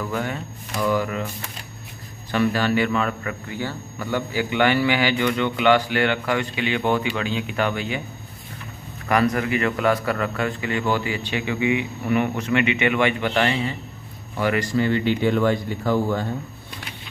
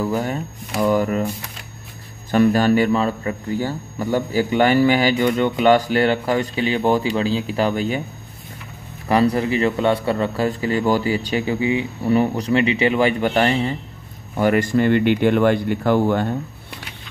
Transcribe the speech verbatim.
हुआ है। और संविधान निर्माण प्रक्रिया, मतलब एक लाइन में है जो जो क्लास ले रखा है उसके लिए बहुत ही बढ़िया किताब है ये। खान सर की जो क्लास कर रखा है उसके लिए बहुत ही अच्छी है, क्योंकि उन्होंने उसमें डिटेल वाइज बताए हैं और इसमें भी डिटेल वाइज लिखा हुआ है।